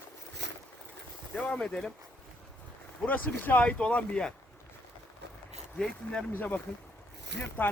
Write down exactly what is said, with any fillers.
Devam edelim. Burası bize ait olan bir yer. Zeytinlerimize bakın. Bir tane